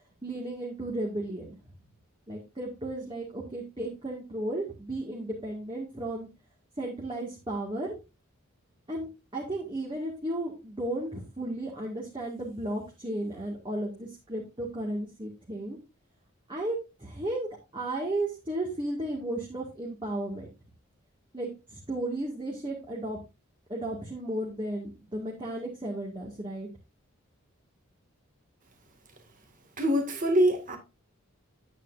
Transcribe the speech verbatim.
leaning into rebellion. Like crypto is like, okay, take control, be independent from centralized power. And I think even if you don't fully understand the blockchain and all of this cryptocurrency thing, I think I still feel the emotion of empowerment. Like stories, they shape adopt adoption more than the mechanics ever does, right? Truthfully,